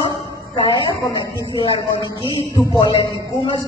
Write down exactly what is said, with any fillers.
θα έχουμε τη φιλαρμονική του πολεμικού μας